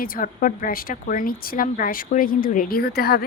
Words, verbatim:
ঝটপট ব্রাশটা করে নিচ্ছিলাম। ব্রাশ করে কিন্তু রেডি হতে হবে।